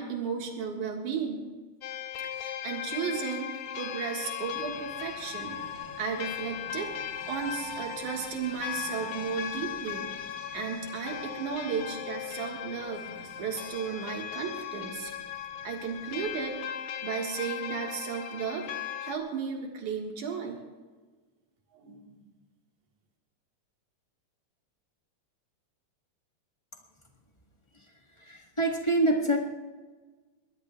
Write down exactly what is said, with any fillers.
emotional well-being. And choosing progress over perfection, I reflected on uh, trusting myself more deeply, and I acknowledged that self-love restored my confidence. I concluded by saying that self-love helped me reclaim joy. I explained that self